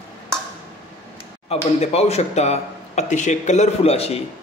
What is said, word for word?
आपण ते पाहू शकता, अतिशय कलरफुल अशी